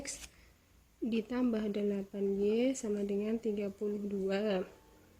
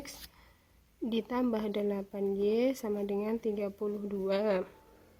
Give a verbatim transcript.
X ditambah delapan Y sama dengan tiga puluh dua.